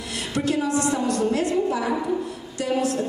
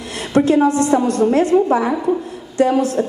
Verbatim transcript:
Porque nós estamos no mesmo barco, temos,